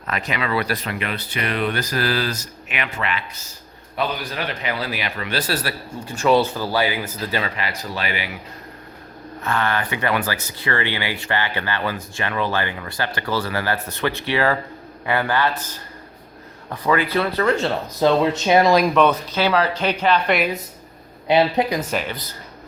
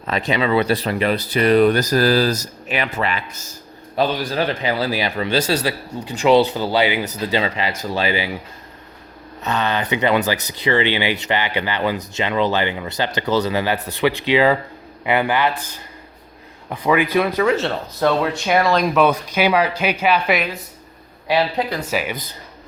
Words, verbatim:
I can't remember what this one goes to. This is amp racks. Although there's another panel in the amp room. This is the controls for the lighting. This is the dimmer packs for the lighting. Uh, I think that one's like security and H V A C, and that one's general lighting and receptacles, and then that's the switch gear, and that's a forty-two inch original. So we're channeling both Kmart K-Cafes and Pick and Saves.